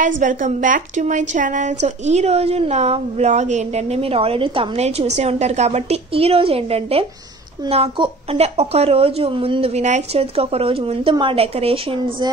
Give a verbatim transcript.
guys, welcome back to my channel. So ee roju na vlog entante meer already thumbnail chuse untaru kabatti ee roju entante నాకు అంటే ఒక రోజు ముందు వినాయక చవితికి ఒక రోజు ముందు మా డెకరేషన్స్